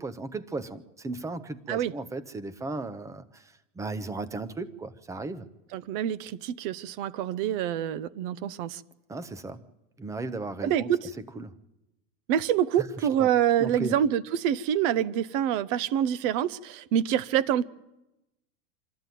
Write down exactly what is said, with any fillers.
Poisson en queue de poisson. C'est une fin en queue de Ah poisson, oui. en fait, c'est des fins, heu, bah, ils ont raté un truc, quoi, ça arrive. Donc même les critiques, heu, se sont accordées, heu, d dans ton sens. Ah, c'est ça. Il m'arrive d'avoir Eh beh, raison, ça, écoute c'est cool. merci beaucoup Je pour, t'en je heu, t'en prie. l'exemple de tous ces films avec des fins, heu, vachement différentes, mais qui reflètent un